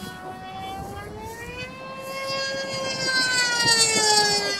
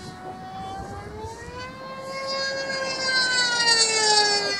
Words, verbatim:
(no speech)